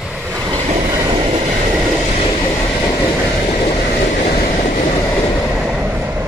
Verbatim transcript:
(no speech)